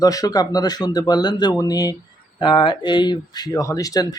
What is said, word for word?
দর্শক আপনারা শুনতে পারলেন যে উনি এই হলিস্টাইন